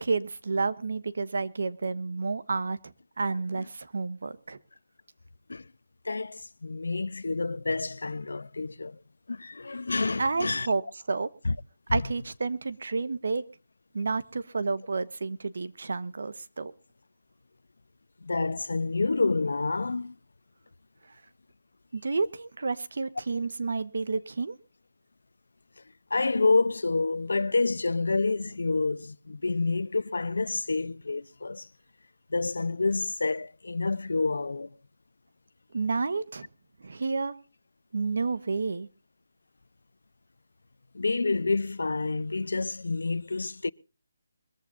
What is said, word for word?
Kids love me because I give them more art and less homework. That makes you the best kind of teacher. I hope so. I teach them to dream big, not to follow birds into deep jungles, though. That's a new rule now. Do you think rescue teams might be looking? I hope so, but this jungle is huge. We need to find a safe place first. The sun will set in a few hours. Night? Here? No way. We will be fine. We just need to stick